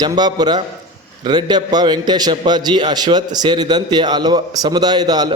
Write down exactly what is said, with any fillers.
ಜಂಬಾಪುರ, Reddappa, Venkateshappa, G Ashwath ಸೇರಿದಂತೆ ಹಲವು ಸಮುದಾಯದ